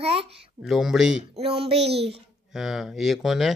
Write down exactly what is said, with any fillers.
है लोमड़ी लोमड़ी। हाँ, ये कौन है?